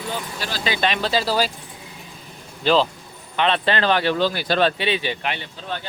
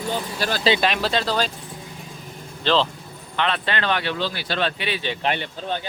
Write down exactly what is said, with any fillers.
શરૂઆત ટાઈમ બતાડતો ભાઈ જો સાડા ત્રણ વાગે બ્લોગની શરૂઆત કરી છે. કાલે ફરવા ગયા